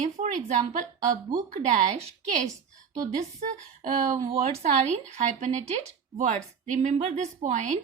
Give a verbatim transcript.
For example, a book dash case. So this uh, words are in hyphenated words. Remember this point.